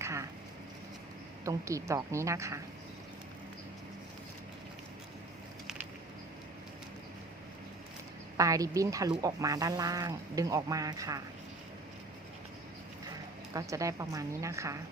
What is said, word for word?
ค่ะตรงกีบดอกนี้นะคะปลายริบบิ้นทะลุออกมาด้านล่างดึงออกมาค่ะก็จะได้ประมาณนี้นะคะ